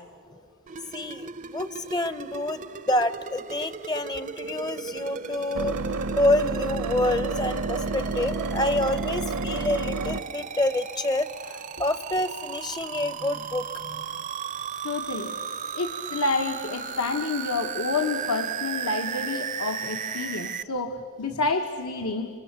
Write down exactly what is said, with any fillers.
See, books can do that. They can introduce you to whole new worlds and perspective. I always feel a little bit richer after finishing a good book. Totally. It's like expanding your own personal library of experience. So, besides reading,